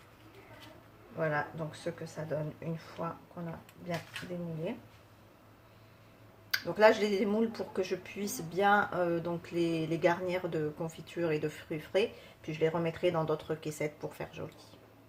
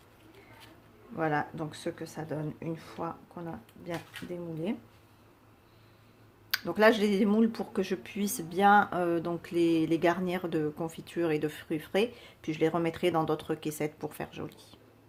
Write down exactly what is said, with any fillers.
Voilà, donc ce que ça donne une fois qu'on a bien démoulé. Donc là, je les démoule pour que je puisse bien euh, donc les, les garnir de confiture et de fruits frais. Puis je les remettrai dans d'autres caissettes pour faire joli.